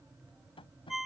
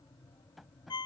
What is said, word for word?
(no speech)